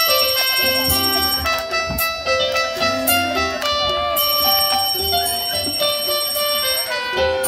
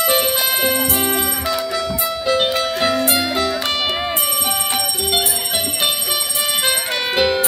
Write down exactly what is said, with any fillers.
(no speech)